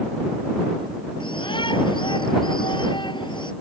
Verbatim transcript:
(no speech)